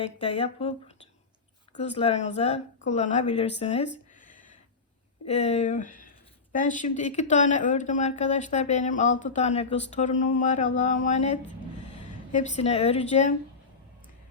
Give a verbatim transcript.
Ekle yapıp kızlarınıza kullanabilirsiniz. Ee, ben şimdi iki tane ördüm arkadaşlar. Benim altı tane kız torunum var. Allah'a emanet. Hepsine öreceğim.